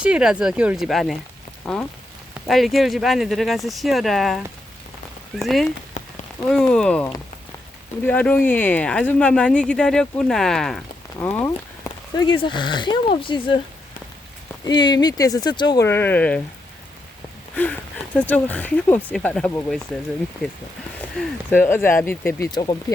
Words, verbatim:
쉬라, 저 겨울집 안에. 어? 빨리 겨울집 안에 들어가서 쉬어라. 그지? 어휴, 우리 아롱이 아줌마 많이 기다렸구나. 어? 여기서 하염없이 저, 이 밑에서 저쪽을, 저쪽을 하염없이 바라보고 있어요. 저 밑에서. 저 의자 밑에 비 조금 피